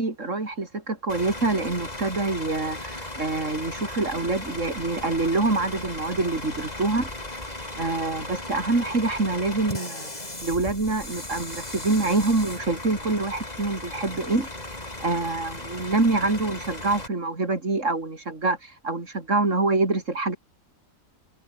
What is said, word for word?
رايح لسكة كويسة لإنه ابتدى ي آآ يشوف الأولاد ي يقلل لهم عدد المواد اللي بيدرسوها، آآ بس أهم حاجة إحنا لازم لولادنا نبقى مركّزين معاهم وشايفين كل واحد فيهم بيحب إيه، آآ وننمّي عنده ونشجّعه في الموهبة دي أو نشجّع أو نشجّعه إن هو يدرس الحاجة